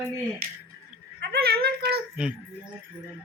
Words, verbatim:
ಅಪ್ಪ ನಂಗೆ ಕೊಡು.